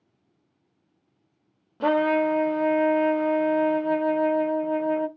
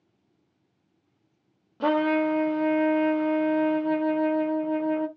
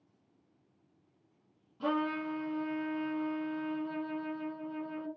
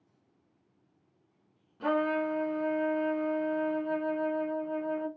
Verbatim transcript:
(no speech)